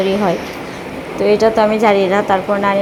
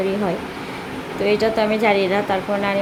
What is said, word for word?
হয়, তো এটা তো আমি জানি না। তারপর নানি